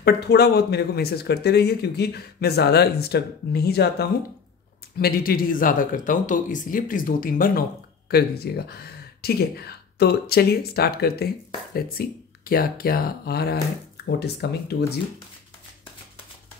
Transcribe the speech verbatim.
But थोड़ा बहुत मेरे को मैसेज करते रहिए, क्योंकि मैं ज़्यादा इंस्टा नहीं जाता हूँ, मैं डी टी डी ज़्यादा करता हूँ, तो इसलिए प्लीज़ दो तीन बार नॉक कर दीजिएगा, ठीक है। तो चलिए स्टार्ट करते हैं, लेट्स सी क्या क्या आ रहा है, what is coming towards you.